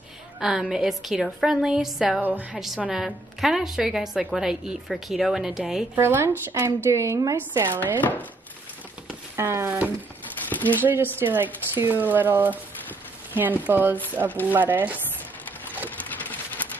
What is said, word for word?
um, is keto friendly, so I just want to kind of show you guys like what I eat for keto in a day. For lunch, I'm doing my salad. Um, usually just do like two little handfuls of lettuce.